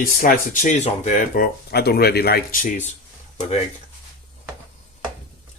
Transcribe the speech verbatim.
slice of cheese on there, but I don't really like cheese with egg.